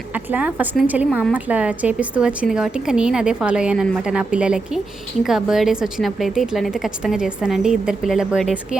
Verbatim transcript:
అట్లా ఫస్ట్ నుంచి వెళ్ళి మా అమ్మ అట్లా చేపిస్తూ వచ్చింది కాబట్టి ఇంకా నేను అదే ఫాలో అయ్యాను అనమాట నా పిల్లలకి. ఇంకా బర్త్డేస్ వచ్చినప్పుడు అయితే ఇట్లనైతే ఖచ్చితంగా చేస్తానండి ఇద్దరు పిల్లల బర్త్డేస్కి.